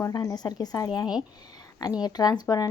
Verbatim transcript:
राहण्यासारखी साडी आहे आणि ट्रान्सपरंट